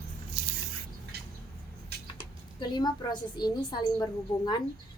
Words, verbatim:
Kelima proses ini saling berhubungan